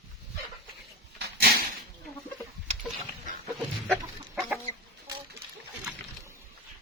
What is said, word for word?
(no speech)